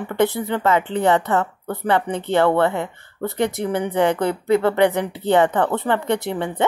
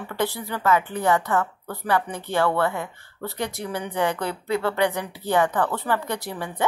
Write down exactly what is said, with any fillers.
competitions में part लिया था उसमें आपने किया हुआ है, उसके अचीवमेंट्स है, कोई पेपर प्रेजेंट किया था उसमें आपके अचीवमेंट्स है,